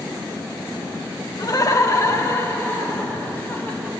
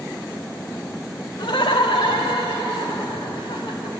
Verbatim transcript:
(no speech)